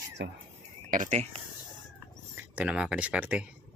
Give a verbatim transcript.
So, karte. Ito na mga kadiskarte.